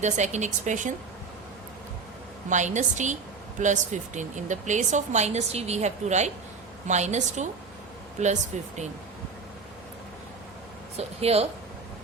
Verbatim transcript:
The second expression, minus t plus fifteen. In the place of minus t, we have to write minus two plus fifteen. So here